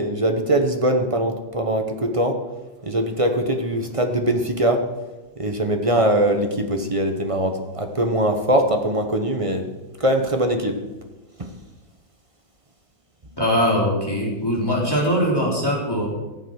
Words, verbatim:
J'ai habité à Lisbonne pendant, pendant quelques temps et j'habitais à côté du stade de Benfica et j'aimais bien euh, l'équipe aussi, elle était marrante. Un peu moins forte, un peu moins connue, mais quand même très bonne équipe. Ah, ok. Cool. Moi, j'adore le Barça pour